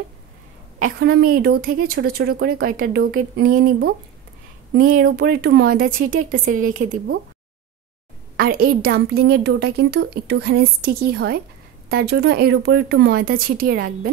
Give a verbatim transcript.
এখন আমি এই ডো থেকে ছোট ছোট করে কয়েকটা ডোকে নিয়ে নিব, নিয়ে এর উপর একটু ময়দা ছিটিয়ে একটা সাইডে রেখে দিব। আর এই ডাম্পলিংয়ের ডোটা কিন্তু একটুখানি স্টিকি হয়, তার জন্য এর উপর একটু ময়দা ছিটিয়ে রাখবেন।